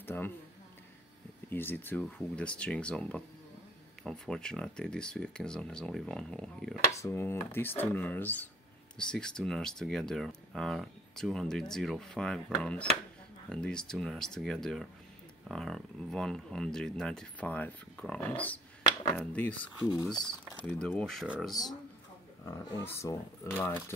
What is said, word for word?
them. Easy to hook the strings on, but unfortunately this Wilkinson has only one hole here. So these tuners, the six tuners together, are two hundred oh five grams, and these tuners together are one hundred ninety-five grams. And these screws with the washers are also lighter